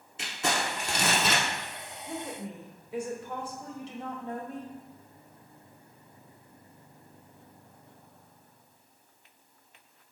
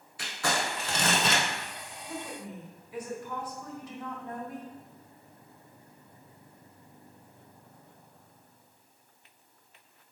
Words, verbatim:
Look at me. Is it possible you do not know me?